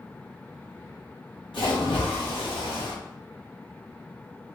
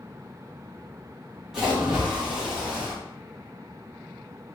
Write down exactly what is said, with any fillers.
(no speech)